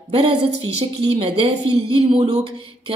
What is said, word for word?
برزت في شكل مدافن للملوك